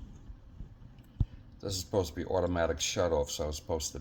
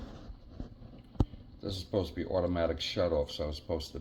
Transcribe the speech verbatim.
This is supposed to be automatic shut off, so it's supposed to